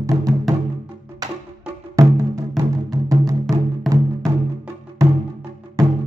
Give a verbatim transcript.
(no speech)